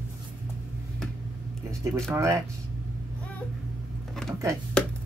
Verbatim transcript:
You gonna stick with Snorlax? Okay.